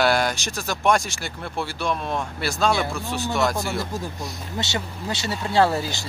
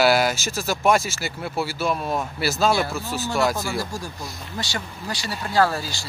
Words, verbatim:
Що це за пасічник, ми повідомимо, ми знали Ні, про цю ну, ситуацію? Ми, напевно, не будемо, ми, ще, ми ще не прийняли рішення.